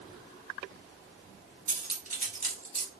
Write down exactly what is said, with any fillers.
(no speech)